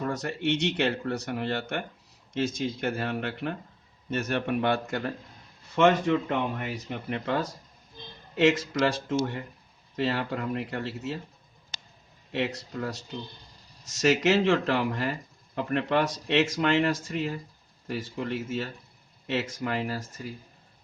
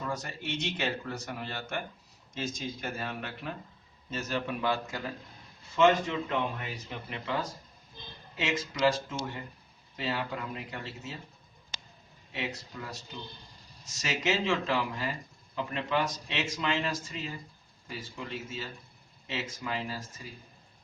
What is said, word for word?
थोड़ा सा easy calculation हो जाता है, इस चीज़ का ध्यान रखना। जैसे अपन बात कर रहे हैं, फर्स्ट जो टर्म है इसमें अपने पास x प्लस टू है, तो यहाँ पर हमने क्या लिख दिया x प्लस टू। सेकेंड जो टर्म है अपने पास x माइनस थ्री है, तो इसको लिख दिया x माइनस थ्री।